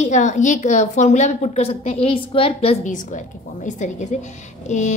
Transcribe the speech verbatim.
ये फॉर्मूला पे पुट कर सकते हैं ए स्क्वायर प्लस बी स्क्वायर के फॉर्म में, इस तरीके से ए